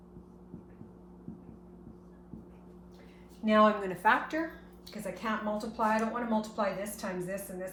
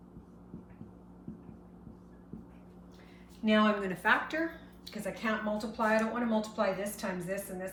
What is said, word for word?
Now I'm going to factor, because I can't multiply. I don't want to multiply this times this and this